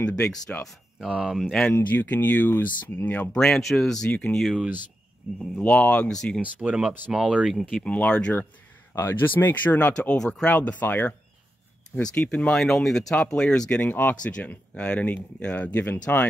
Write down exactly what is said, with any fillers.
the big stuff. Um, and you can use, you know, branches, you can use logs, you can split them up smaller, you can keep them larger. Uh, just make sure not to overcrowd the fire, because keep in mind only the top layer is getting oxygen at any uh, given time.